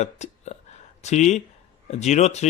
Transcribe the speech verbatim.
three zero three